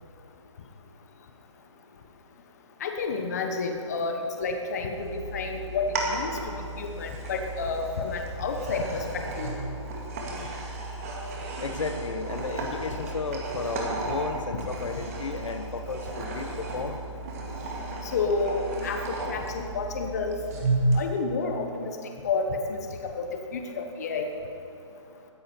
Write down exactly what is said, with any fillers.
I can imagine uh, it's like trying to define what it means to be human, but uh, from an outside perspective. Exactly, and the implications of- for our own sense of identity and purpose could be profound. So, after catching, watching this, are you more optimistic or pessimistic about the future of A I?